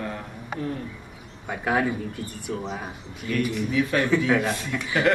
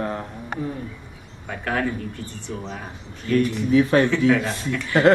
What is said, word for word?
mm. But kana ngiphithi so ah three five days